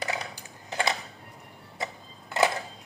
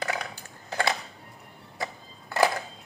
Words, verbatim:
(no speech)